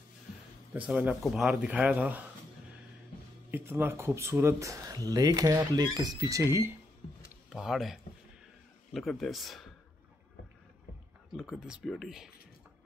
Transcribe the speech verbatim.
जैसा मैंने आपको बाहर दिखाया था, इतना खूबसूरत लेक है और लेक के पीछे ही पहाड़ है। Look at this, look at this beauty.